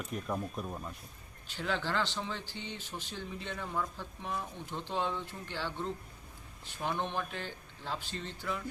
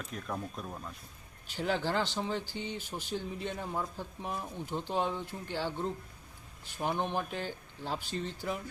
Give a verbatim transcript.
કે કામો કરવાના છો? છેલ્લા ઘણા સમયથી સોશિયલ મીડિયાના મારફતમાં હું જોતો આવ્યો છું કે આ ગ્રુપ શ્વાનો માટે લાપસી વિતરણ